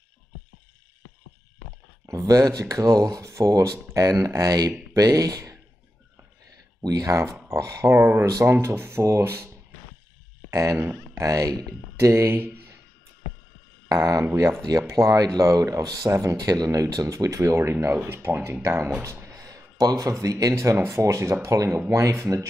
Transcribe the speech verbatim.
Vertical force N A B. We have a horizontal force N A D. And we have the applied load of seven kilonewtons, which we already know is pointing downwards. Both of the internal forces are pulling away from the